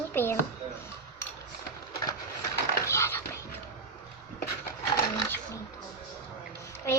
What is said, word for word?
Tiền.